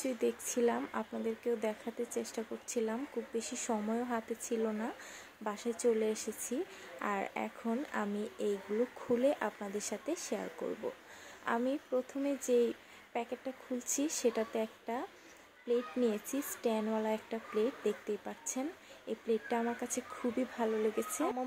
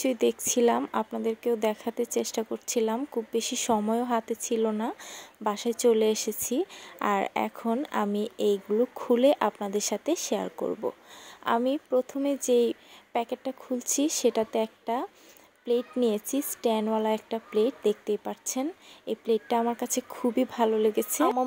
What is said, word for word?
কিছুই দেখছিলাম, আপনাদেরকেও দেখাতে চেষ্টা করছিলাম। খুব বেশি সময়ও হাতে ছিল না, বাসায় চলে এসেছি। আর এখন আমি এইগুলো খুলে আপনাদের সাথে শেয়ার করব। আমি প্রথমে যেই প্যাকেটটা খুলছি সেটাতে একটা প্লেট নিয়েছি, স্ট্যান্ডওয়ালা একটা প্লেট, দেখতেই পাচ্ছেন। এই প্লেটটা আমার কাছে খুবই ভালো লেগেছে।